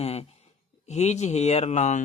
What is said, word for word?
His hair long.